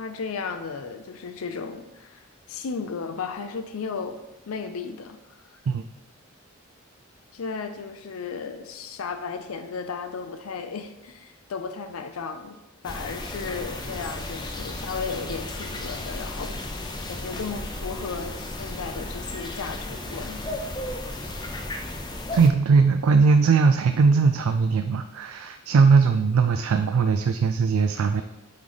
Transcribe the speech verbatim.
他这样的就是这种性格吧，还是挺有魅力的。嗯，现在就是傻白甜的，大家都不太都不太买账，反而是这样就是稍微有点性格的，然后感觉更符合现在的这些价值观。对对的，关键这样才更正常一点嘛。像那种那么残酷的修仙世界傻白